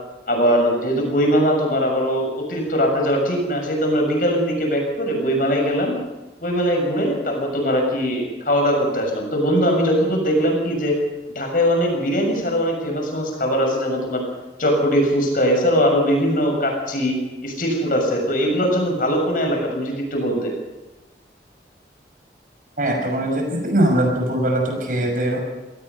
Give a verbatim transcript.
আবার যেহেতু বইমেলা তোমার আবারও অতিরিক্ত রাতে যাওয়া ঠিক না, সেই আমরা বিকালের দিকে ব্যাক করে বইমেলায় গেলাম। বইমেলায় ঘুরে তারপর তোমার আর কি খাওয়া দাওয়া করতে আসলাম। তো বন্ধু আমি যতদূর দেখলাম কি যে ঢাকায় অনেক বিরিয়ানি ছাড়া অনেক ফেমাস ফেমাস খাবার আছে, যেমন তোমার চটপটি, ফুচকা, এছাড়াও আরো বিভিন্ন কাচ্চি, স্ট্রিট ফুড আছে। তো এগুলোর জন্য ভালো কোন এলাকা তুমি যদি একটু বলতে। হ্যাঁ, তোমার যে আমরা দুপুরবেলা তো খেয়ে দেয়ে